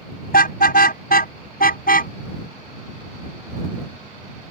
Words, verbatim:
(no speech)